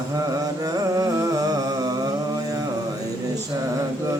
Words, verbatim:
হারায় সাগর